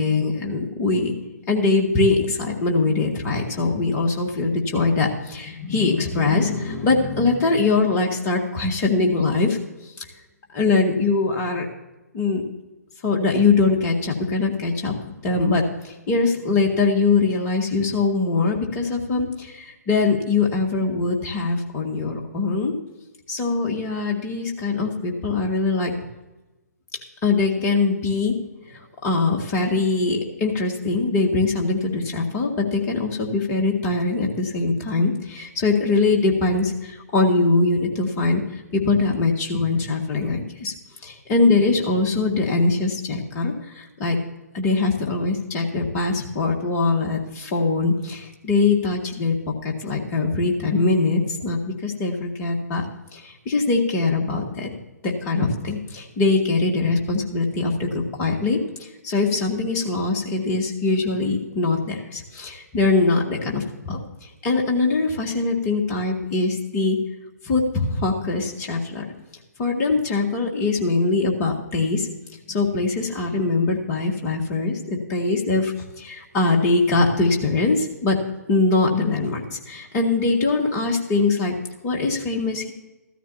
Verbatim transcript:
and we and they bring excitement with it, right? So we also feel the joy that he expressed. But later your like start questioning life, and then you are mm, so that you don't catch up, you cannot catch up with them. But years later you realize you saw more because of them than you ever would have on your own. So yeah, these kind of people are really like uh, they can be uh, very interesting. They bring something to the travel, but they can also be very tiring at the same time. So it really depends on you. You need to find people that match you when traveling, I guess. And there is also the anxious checker, like they have to always check their passport, wallet, phone. They touch their pockets like every ten minutes, not because they forget, but because they care about that that kind of thing. They carry the responsibility of the group quietly. So if something is lost, it is usually not theirs. They're not that kind of people. And another fascinating type is the food focused traveler. For them, travel is mainly about taste. So places are remembered by flavors, the taste they've uh, they got to experience, but not the landmarks. And they don't ask things like what is famous